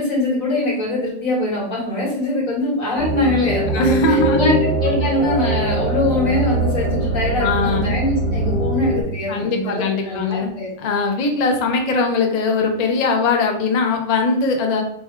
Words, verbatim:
செஞ்சது கூட எனக்கு வந்து திருப்தியா போயிரும். அப்பா இந்த மாரி செஞ்சதுக்கு வந்து பாராட்டுனாங்களே! பாராட்டு கேட்டாங்கன்னா, நான் அவ்ளோ நேரம் வந்து செஞ்சுட்டு டயர்டா ஆ. இருக்கும். டைம் வேஸ்ட் எங்க போகும்னு எனக்கு தெரியாது. அந்த கண்டிப்பா, அளவுக்கு கண்டிப்பாங்க. நல்லாருக்கும். அ வீட்ல சமைக்கிறவங்களுக்கு ஒரு பெரிய அவார்டு அப்டின்னா, வந்து அத